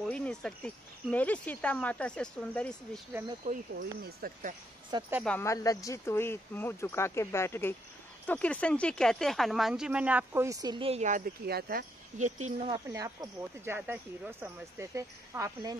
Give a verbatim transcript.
हो ही नहीं सकती। मेरी सीता माता से सुंदर इस विश्व में कोई हो ही नहीं सकता। सत्यभामा लज्जित हुई, मुंह झुका के बैठ गई। तो कृष्ण जी कहते, हनुमान जी मैंने आपको इसीलिए याद किया था। ये तीनों अपने आप को बहुत ज़्यादा हीरो समझते थे। आपने